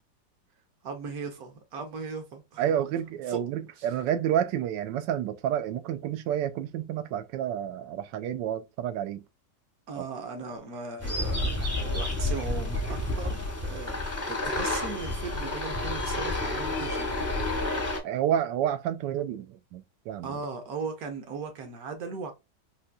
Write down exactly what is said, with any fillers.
عم هيصة، عم هيصة. ايوه، وغير ك- ص... وغير ك- انا لغايه دلوقتي م- يعني مثلا بتفرج، ممكن كل شويه كل فين فين اطلع كده اروح جايبه واقعد اتفرج عليه. آه أنا ما الواحد سمعه متأخر، آه تحس إن الفيلم بدل كل سنة سنتين بيشتغل. هو هو عفنته هي اللي يعني. آه هو كان هو كان عدله